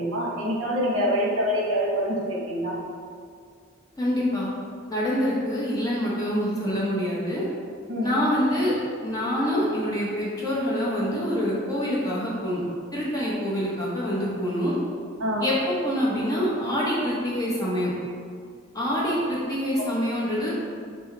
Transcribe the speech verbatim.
தெரியுமா? என்னைக்காவது நீங்க வழி தவறி எங்கேயாவது தொலைஞ்சு போயிருக்கீங்களா? கண்டிப்பா. நடந்திருக்கு. இல்லன்னு மட்டும் சொல்ல முடியாது. ம்ஹ்ம். நான் வந்து நானும் என்னுடைய பெற்றோர்களும் வந்து ஒரு கோவிலுக்காக போனோம். திருத்தணி கோவிலுக்காக வந்து போனோம். ஆ. எப்போ போனோம் அப்டின்னா, ஆடி கிருத்திகை சமயம். ஆடி கிருத்திகை சமயம்ன்றது